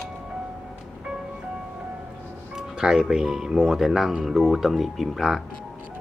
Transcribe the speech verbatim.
ใครไปมัวแต่นั่งดูตำหนิพิมพ์พระ